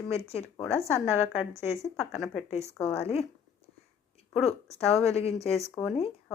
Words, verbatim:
పచ్చిమిర్చిని కూడా సన్నగా కట్ చేసి పక్కన పెట్టేసుకోవాలి. ఇప్పుడు స్టవ్ వెలిగించేసుకొని